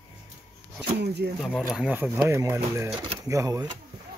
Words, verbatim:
طبعا راح ناخذ هاي مال القهوة